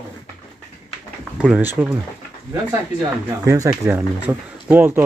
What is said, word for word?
Pulini ish qil buni. Bu ham sakkiz yarim. Bu ham sakkiz yarim. Bu olti